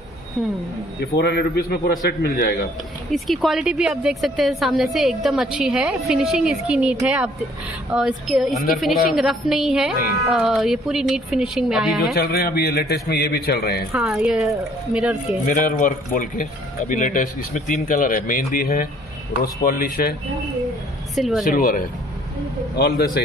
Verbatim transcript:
ये four hundred rupees में पूरा सेट मिल जाएगा। इसकी क्वालिटी भी आप देख सकते हैं सामने से एकदम अच्छी है, फिनिशिंग इसकी नीट है। आप इसकी, इसकी फिनिशिंग रफ नहीं है, नहीं। ये पूरी नीट फिनिशिंग में आया है। जो चल रहे हैं अभी ये लेटेस्ट में ये भी चल रहे हैं। हाँ, ये मिरर के मिरर वर्क बोल के अभी लेटेस्ट, इसमें तीन कलर है, मेहंदी है, रोज पॉलिश है, सिल्वर सिल्वर है, ऑल द